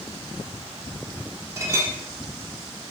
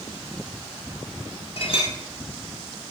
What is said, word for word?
(no speech)